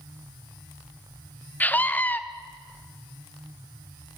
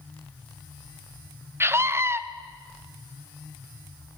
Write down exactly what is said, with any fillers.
(no speech)